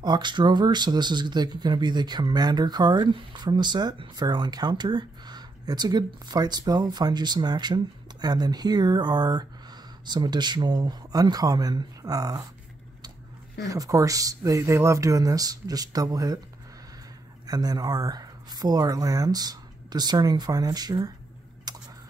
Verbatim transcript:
Oxdrover, so this is going to be the commander card from the set. Feral Encounter. It's a good fight spell, finds you some action. And then here are some additional uncommon. Uh, of course, they, they love doing this, just double hit. And then our full art lands. Discerning Financier.